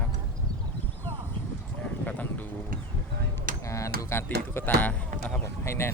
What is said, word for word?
ก็ต้องดูงานดูการตีตุ๊กตานะครับผมให้แน่น